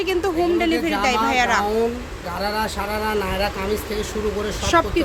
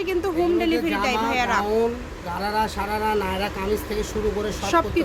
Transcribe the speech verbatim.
কিন্তু home delivery দেয় ভাইয়ারা। গাউন, গারারা, সারারা, নায়রা কামিজ থেকে শুরু করে সব কিছু